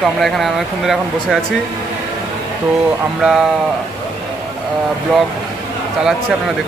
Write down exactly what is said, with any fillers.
তো আমরা এখানে অনেকক্ষণ ধরে এখন বসে আছি, তো আমরা ব্লগ চালাচ্ছি, আপনারা